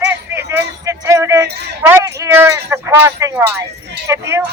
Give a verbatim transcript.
This is instituted. Right here is the crossing line. If you